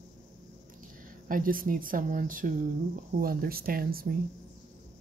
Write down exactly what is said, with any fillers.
I just need someone to who understands me.